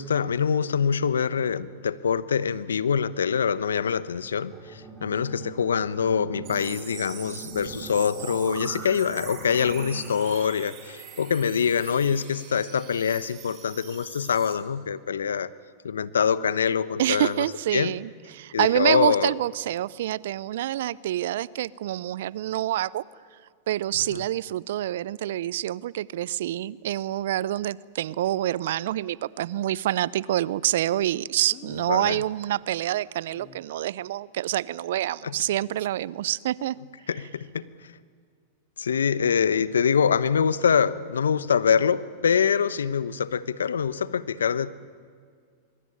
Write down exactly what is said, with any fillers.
gusta- a mí no me gusta mucho ver eh, deporte en vivo en la tele, la verdad no me llama la atención, a menos que esté jugando mi país, digamos, versus otro. Ya sé que hay, o que hay alguna historia, o que me digan, oye, es que esta, esta pelea es importante, como este sábado, ¿no? Que pelea el mentado Canelo contra no sé quién. Sí, Y a dije, mí me gusta el oh, boxeo, fíjate, una de las actividades que como mujer no hago, pero sí la ajá, disfruto de ver en televisión porque crecí en un hogar donde tengo hermanos y mi papá es muy fanático del boxeo y s- no hay vale. una pelea de Canelo que no dejemos, que, o sea, que no veamos, siempre la vemos. Sí, eh, y te digo, a mí me gusta, no me gusta verlo, pero sí me gusta practicarlo. Me gusta practicar